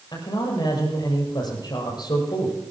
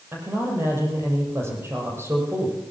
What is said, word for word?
I cannot imagine any pleasant job so full.